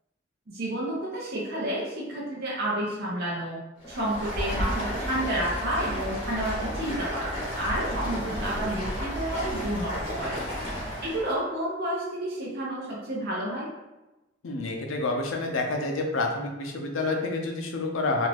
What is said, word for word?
জীবন দক্ষতা শেখালে শিক্ষার্থীদের আবেগ সামলানো, সংকটে মাথাটা ঠান্ডা রাখা এবং ঠান্ডা মাথায় চিন্তা করা আর কখনো কিন্তু আবার নেতৃত্ব গুণ অর্জন করে। এগুলো কোন বয়স থেকে শেখানো সবচেয়ে ভালো হয়? হুম, এক্ষেত্রে গবেষণায় দেখা যায় যে প্রাথমিক বিশ্ববিদ্যালয় থেকে যদি শুরু করা হয়